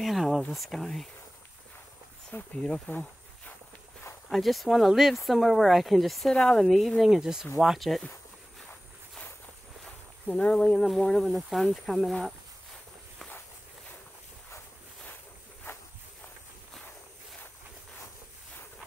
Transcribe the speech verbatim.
Man, I love the sky. It's so beautiful. I just want to live somewhere where I can just sit out in the evening and just watch it. And early in the morning when the sun's coming up.